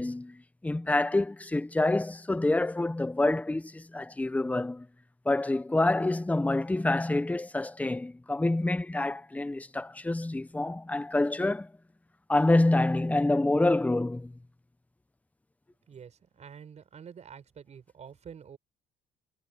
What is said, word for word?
empathic strategies. So therefore, the world peace is achievable. What required is the multifaceted, sustained commitment that blend structures, reform, and culture understanding and the moral growth. Yes, and another aspect we've often